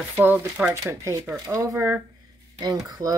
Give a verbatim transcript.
Fold the parchment paper over and close.